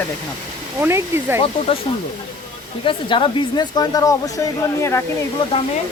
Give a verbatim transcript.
দেখেন আপনি অনেক ডিজাইন কতটা সুন্দর। ঠিক আছে, যারা বিজনেস করেন তারা অবশ্যই এগুলো নিয়ে রাখেন, এগুলো দামে